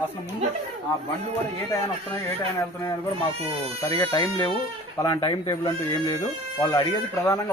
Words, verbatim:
అసలు ముందు ఆ బండ్లు కూడా ఏ టైం వస్తున్నాయి ఏ టైం వెళ్తున్నాయి అని కూడా మాకు సరిగా టైం లేవు, అలాంటి టైం టేబుల్ అంటూ ఏం లేదు. వాళ్ళు అడిగేది ప్రధానంగా